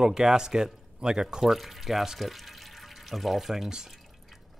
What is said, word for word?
Little gasket, like a cork gasket of all things.